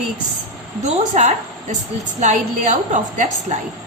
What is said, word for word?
Those are the slide layout of that slide.